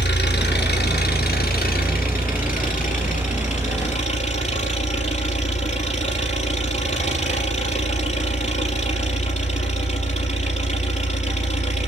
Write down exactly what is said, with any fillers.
(no speech)